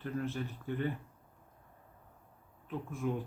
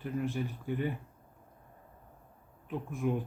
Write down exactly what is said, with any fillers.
özellikleri dokuz volt